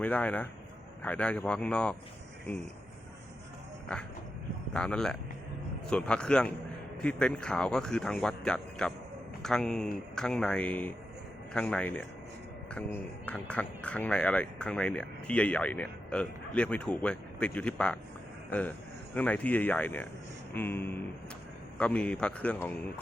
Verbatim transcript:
ไม่ได้นะถ่ายได้เฉพาะข้างนอกอืมอ่ะตามนั้นแหละส่วนพระเครื่องที่เต็นท์ขาวก็คือทางวัดจัดกับข้างข้างในข้างในเนี่ยข้างข้างข้างข้างในอะไรข้างในเนี่ยที่ใหญ่ๆเนี่ยเออเรียกไม่ถูกเว้ยติดอยู่ที่ปากเออข้างในที่ใหญ่ๆเนี่ยอืมก็มีพระเครื่องของ